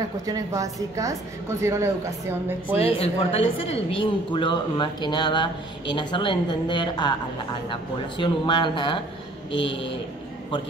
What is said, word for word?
Las cuestiones básicas, considero la educación. Después, sí, el fortalecer el vínculo, más que nada, en hacerle entender a, a, la, a la población humana, eh, porque